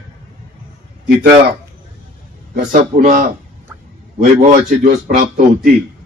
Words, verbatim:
तिथं कसं पुन्हा वैभवाचे दिवस प्राप्त होतील